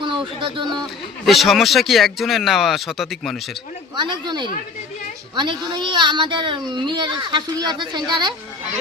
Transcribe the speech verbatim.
কোনো ওষুধের জন্য। এই সমস্যা কি একজনের না শতাধিক মানুষের? অনেকজনেরই, অনেকজনেরই। আমাদের মেয়ের শাশুড়ি আছে সেন্টারে।